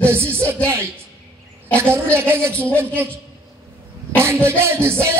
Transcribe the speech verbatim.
The sister died. Akarudi akaanza kusumbua mtoto. And the guy decided